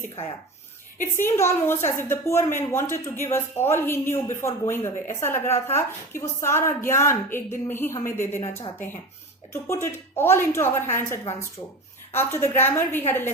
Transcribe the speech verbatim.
सिखाया. It seemed almost as if the poor man wanted to give us all he knew before going away. ऐसा लग रहा था कि वो सारा ज्ञान एक दिन में ही हमें दे देना चाहते हैं. To put it all into our hands at one stroke. After the grammar, we had a lesson